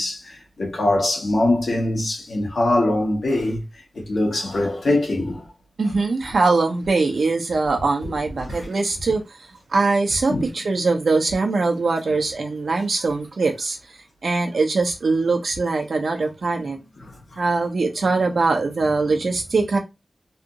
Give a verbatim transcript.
The Cards Mountains in Ha Long Bay. It looks breathtaking. Mm-hmm. Halong Bay is uh, on my bucket list too. I saw pictures of those emerald waters and limestone cliffs, and it just looks like another planet. Have you thought about the logistic?